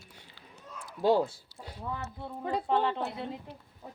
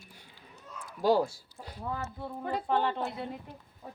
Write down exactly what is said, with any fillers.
বস